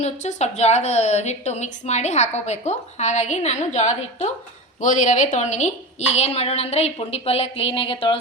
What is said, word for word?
ನುಚ್ಚು ಸ್ವಲ್ಪ ಜೋಳದ ಹಿಟ್ಟು ಮಿಕ್ಸ್ ಮಾಡಿ ಹಾಕೋಬೇಕು. ಹಾಗಾಗಿ ನಾನು ಜೋಳದ ಹಿಟ್ಟು ಗೋಧಿ ರವೆ ತೊಗೊಂಡಿನಿ. ಈಗ ಏನು ಮಾಡೋಣ ಅಂದರೆ ಈ ಪುಂಡಿ ಪಲ್ಯ ಕ್ಲೀನಾಗಿ ತೊಳೆದು